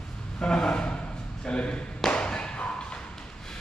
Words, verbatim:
Sekali lagi.